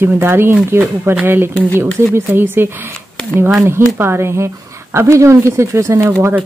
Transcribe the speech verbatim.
जिम्मेदारी इनके ऊपर है, लेकिन ये उसे भी सही से निभा नहीं पा रहे हैं। अभी जो उनकी सिचुएशन है बहुत